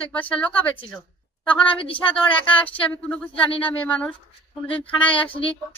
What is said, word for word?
একবার সে লোকাবে ছিল। তখন আমি দিশা তো একা আসছি, আমি কোনো কিছু জানি না, মেয়ে মানুষ, কোনোদিন থানায় আসিনি।